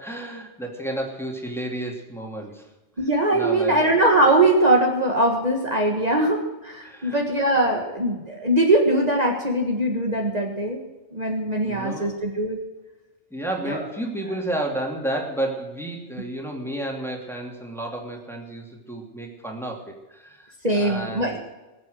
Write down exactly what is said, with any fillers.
That's a kind of huge hilarious moments Yeah, in I our mean, I don't life. know how he thought of of this idea, but yeah, did you do that actually? Did you do that that day when when he asked us to No, do it? yeah, many, No. few people say I've done that, but we, uh, you know, me and my friends and a lot of my friends used to make fun of it, Same. and My,